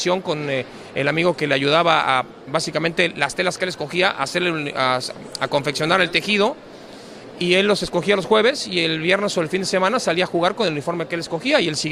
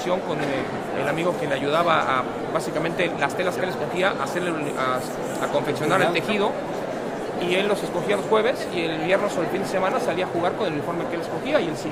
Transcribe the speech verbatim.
Con eh, el amigo que le ayudaba a, básicamente, las telas que él escogía, a, hacerle, a, a confeccionar el tejido, y él los escogía los jueves, y el viernes o el fin de semana salía a jugar con el uniforme que él escogía, y el